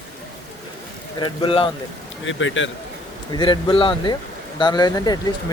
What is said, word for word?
Red Bulla ఉంది. ఇది better. ఇది రెడ్ బుల్లా ఉంది. దానిలో ఏంటంటే అట్లీస్ట్